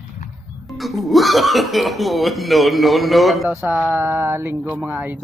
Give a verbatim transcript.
no, no, no. Daw sa linggo mga idol.